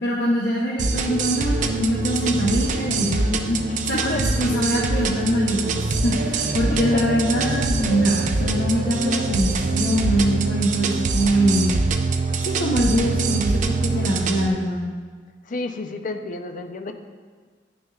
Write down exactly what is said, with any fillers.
Pero cuando ya me estoy no me tengo que salir, saco responsabilidad de otras maneras. Porque la verdad, nada, no me llama la atención, no me parece muy... Sí, como el día que se me hablar. Sí, sí, sí, te entiendo, te entiendo.